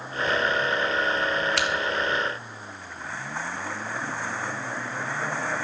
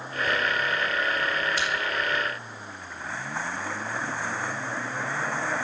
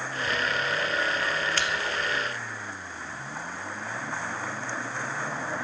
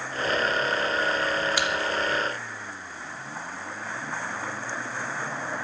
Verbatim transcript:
(no speech)